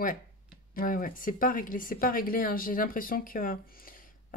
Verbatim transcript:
Ouais, ouais, ouais. C'est pas réglé. C'est pas réglé. Hein. J'ai l'impression que